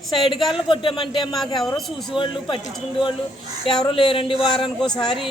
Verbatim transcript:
Side గాళ్ళు కొట్టామంటే మాకు ఎవరో చూసేవాళ్ళు పట్టించుకునే వాళ్ళు ఎవరో లేరండి. వారానికి ఒకసారి